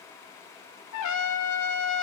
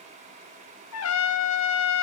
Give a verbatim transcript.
(no speech)